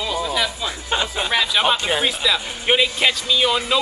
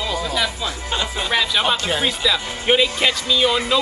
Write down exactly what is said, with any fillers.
Oh, let's have fun. That's some rap shit. I'm about okay. to freestyle. Yo, they catch me on no